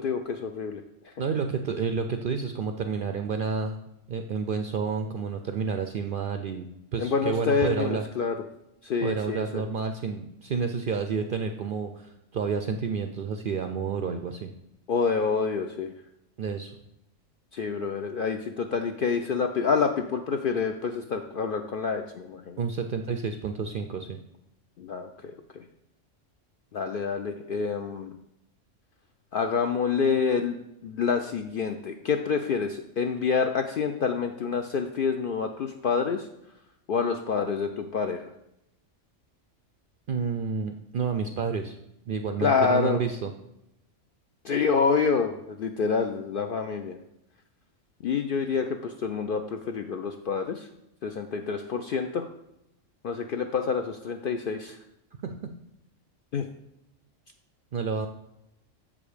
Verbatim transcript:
digo que es horrible. No, y lo que tú, eh, lo que tú dices, como terminar en buena, en, en buen son, como no terminar así mal y En pues qué buenos bueno poder términos, hablar, claro. Sí, poder sí, hablar exacto. normal sin, sin necesidad así de tener como todavía sentimientos así de amor o algo así. O de odio, sí. De eso. Sí, brother. Ahí sí, total. ¿Y qué dice la people? Ah, la people prefiere pues estar, hablar con la ex, me imagino. Un setenta y seis punto cinco sí. Ah, ok, ok. Dale, dale. Em, hagámosle el- la siguiente. ¿Qué prefieres? ¿Enviar accidentalmente una selfie desnudo a tus padres o a los padres de tu pareja? Mm, no, a mis padres. Igualmente no me han Claro. visto. Sí, obvio. Literal, la familia. Y yo diría que pues todo el mundo va a preferir a los padres. Sesenta y tres por ciento. No sé qué le pasará a esos treinta y seis. Sí. No lo va.